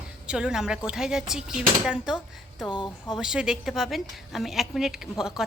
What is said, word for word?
চলুন আমরা কোথায় যাচ্ছি, কী বৃত্তান্ত, তো অবশ্যই দেখতে পাবেন। আমি এক মিনিট